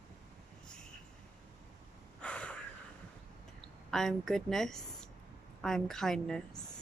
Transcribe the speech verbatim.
I am goodness, I am kindness.